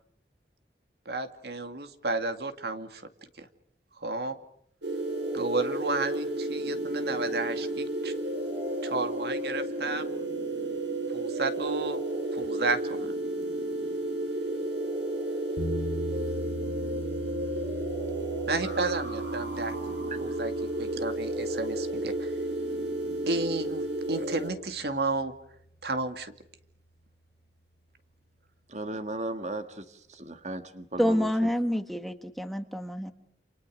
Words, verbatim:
بعد امروز بعد از ظهر تموم شد دیگه. خب دوباره رو همین چی یه دونه نود و هشت گیگ چهار ماهه گرفتم پانصد و پانزده تومن. من هی بدم میاد دارم ده گیگ پانزده گیگ بگیرم هی اس ام اس میده این اینترنت شما تمام شده. آره منم هر چیز حجم دو ماهه میگیره دیگه. من دو ماهه